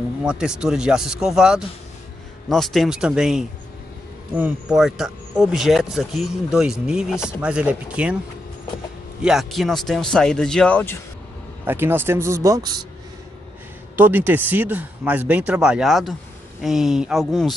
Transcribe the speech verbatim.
uma textura de aço escovado. Nós temos também um porta-objetos aqui em dois níveis, mas ele é pequeno. E aqui nós temos saída de áudio. Aqui nós temos os bancos, todo em tecido, mas bem trabalhado, em alguns